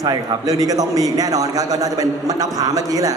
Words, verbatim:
ใช่ครับเรื่องนี้ก็ต้องมีอีกแน่นอนครับก็น่าจะเป็นน้ำผาเมื่อกี้แหละ